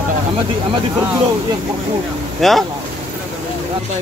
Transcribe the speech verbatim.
Ama di ama di berburu yang berburu. Ya.